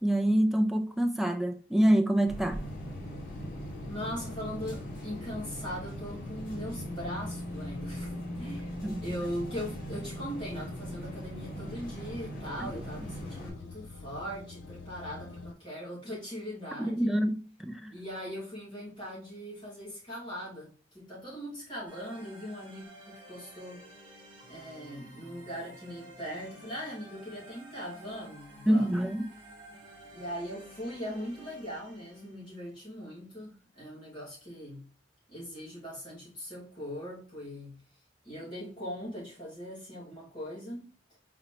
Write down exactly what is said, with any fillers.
E aí, tô um pouco cansada. E aí, como é que tá? Nossa, falando em cansado, eu tô com meus braços doendo. Eu, que eu, eu te contei, né? Eu tô fazendo academia todo dia e tal. Eu tava me sentindo muito forte, preparada pra qualquer outra atividade. Uhum. E aí eu fui inventar de fazer escalada. Que tá todo mundo escalando. Eu vi um amigo meu que postou é, num lugar aqui meio perto. Eu falei, ah, amigo, eu queria tentar, vamos, vamos. Uhum. E aí eu fui, é muito legal mesmo, me diverti muito. É um negócio que exige bastante do seu corpo e, e eu dei conta de fazer assim alguma coisa.